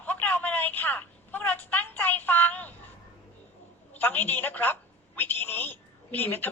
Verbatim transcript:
พวกเรามาเลยค่ะพวกเราจะตั้งใจฟังฟังให้ดีนะครับวิธีนี้พี่เมท